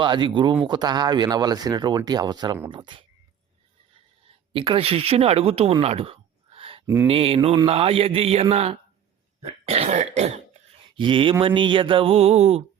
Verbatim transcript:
అది గురుముఖతః వినవలసినటువంటి అవసరం ఉన్నది. ఇక్కడ శిష్యుని అడుగుతూ ఉన్నాడు, నేను నాయదియన ఏమని ఎదవు